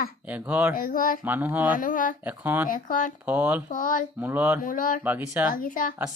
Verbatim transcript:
এঘৰ মানুহৰ এখন ফল মূলৰ বাগিচা আছে।